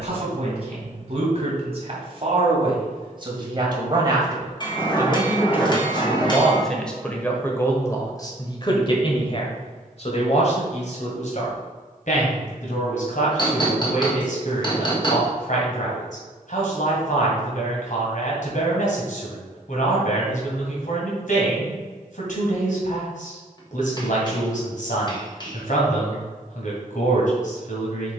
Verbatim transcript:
A puff of wind came, blew Curdken's hat far away, so that he had to run after it. And when he returned she had long finished putting up her golden locks, and he couldn't get any hair. So they watched the geese till it was dark. Bang! The door was clapped to, and away they scurried like a flock of frightened rabbits. "How shall I find the Baron Conrad, to bear a message to him, when our Baron has been looking for him in vain for two days past?" Glistened like jewels in the sun, and from them hung a gorgeous filigree.